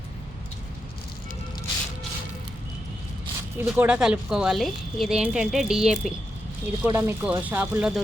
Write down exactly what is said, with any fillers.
ఇవి కూడా కలుపుకోవాలి. ఇదేంటంటే డిఏపి, ఇది కూడా మీకు షాపుల్లో దొరుకుతుంది.